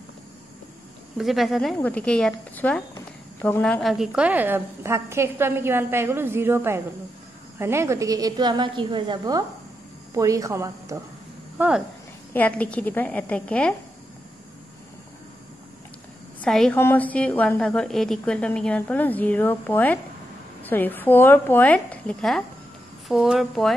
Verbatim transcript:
বুজি পাইছানে গতিকে ইয়াত চোৱা ভগ্নাংশ কি কয় ভাগশেষটো আমি কিমান পাই গলো জিৰ' পাই গলো হয়নে গতিকে এটো আমাৰ কি হৈ যাব পৰিসমাপ্ত হল ইয়াত লিখি দিবা এতেকে চাৰি সমষ্টি one ভাগৰ eight ইকুৱেল টু আমি কিমান পালো zero point sorry four point লিখা four point